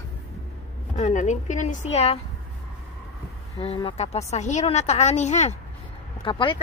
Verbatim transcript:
Ah, nalimpyo na ni siya. Ah, makapasahiro na taani ha. Makapalit